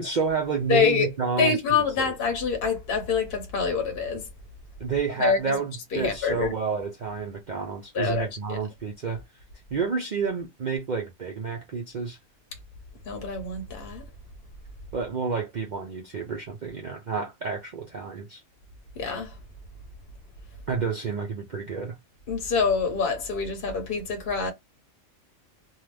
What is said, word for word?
So have like They they McDonald's probably pizzas. that's actually I I feel like that's probably what it is. They have that America's would would just be fit so hamburger. well at Italian McDonald's is a That actually, yeah. McDonald's pizza. You ever see them make like Big Mac pizzas? No, but I want that. But well, like people on YouTube or something, you know, not actual Italians. Yeah. That does seem like it'd be pretty good. So what? So we just have a pizza crust